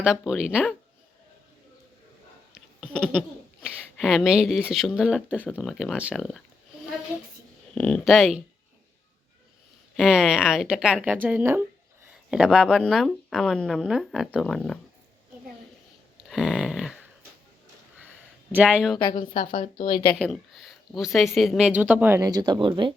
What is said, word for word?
সাদা পরি না? হ্যাঁ মেহেদি দিছে, সুন্দর লাগতেছে তোমাকে মাশাআল্লাহ। তাই? হ্যাঁ আর এটা কার কার যায় নাম? এটা বাবার নাম, আমার নাম না, আর তোমার নাম। হ্যাঁ যাই হোক, এখন সাফা তো ওই দেখেন গুছাইছি, মেয়ে জুতা পরে না, জুতা পরবে।